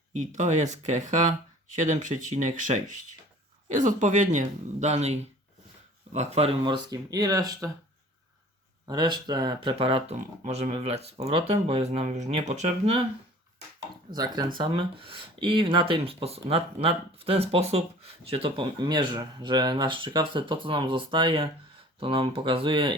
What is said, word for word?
i to jest K H siedem przecinek sześć. Jest odpowiednie w danej w akwarium morskim i resztę resztę preparatu możemy wlać z powrotem, bo jest nam już niepotrzebny. Zakręcamy i na ten sposób, na, na, w ten sposób się to mierzy, że na strzykawce to, co nam zostaje, to nam pokazuje,